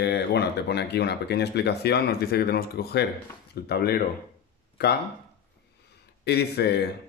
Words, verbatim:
Eh, bueno, te pone aquí una pequeña explicación, nos dice que tenemos que coger el tablero K y dice